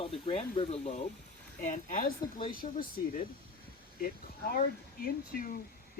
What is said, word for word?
called the Grand River Lobe, and as the glacier receded, it carved into